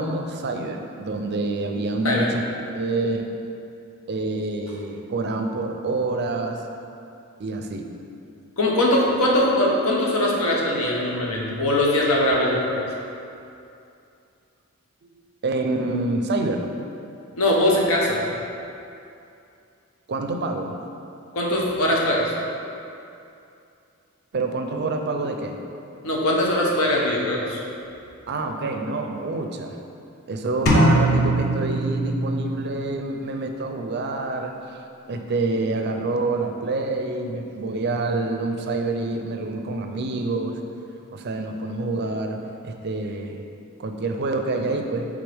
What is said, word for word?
Fire, donde habían varias eh, eh, oraban por horas y así. ¿Cómo cuánto cuánto cua cuántas horas juegas al día normalmente? O los días laborables lo juegas. En Cyber. No, vos en casa. ¿Cuánto pago? ¿Cuántas horas juegas? ¿Pero cuántas horas pago de qué? No, ¿cuántas horas juegas videojuegos? Ah, ok, no, muchas. Eso digo que estoy disponible, me meto a jugar, este, agarro la Play, voy al un cyber y me reúno con amigos, o sea, nos ponemos a jugar este, cualquier juego que haya ahí, pues.